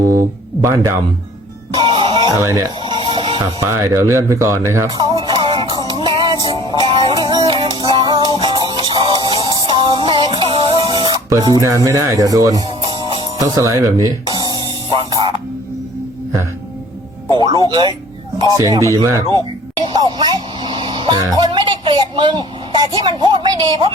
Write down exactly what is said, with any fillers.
บ้านดำอะไรเนี่ยอ่ะไปเดี๋ยวเลื่อนไปก่อนนะครับเปิดดูนานไม่ได้เดี๋ยวโดนต้องสไลด์แบบนี้วางขาอ่ะโอ้ลูกเอ้ยเสียงดีมากตกไหมบางคนไม่ได้เกลียดมึงแต่ที่มันพูดไม่ดีเพราะ